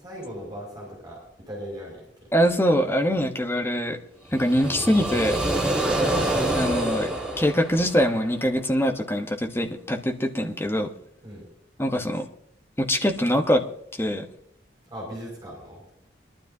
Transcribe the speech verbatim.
最後の晩餐とかイタリアであるんやっけ？あ、そう、あるんやけど、あれ、なんか人気すぎて、あの、計画自体もにかげつまえとかに立てて、立てててんけど、うん、なんかその、もうチケットなかって、あ、美術館の